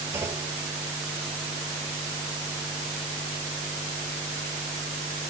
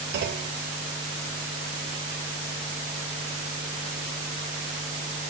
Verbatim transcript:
(no speech)